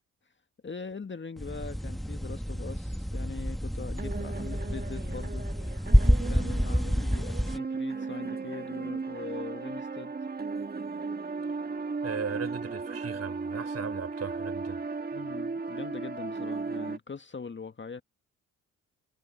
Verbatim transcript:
آآ Elden Ring بقى كان في The Last of Us يعني كنت جِبت عليه Red Dead برضه، كان Assassin's Creed Syndicate و وRemastered. آآ Red Dead فشيخة من أحسن ألعاب لعبتها Red Dead. إمم، جامدة جدًا بصراحة، يعني القصة والواقعية